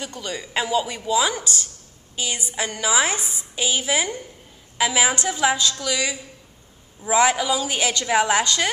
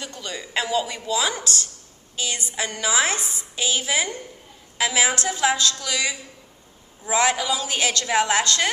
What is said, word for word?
the glue, and what we want is a nice even amount of lash glue right along the edge of our lashes.